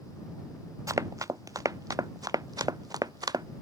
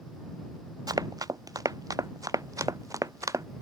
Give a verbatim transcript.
(no speech)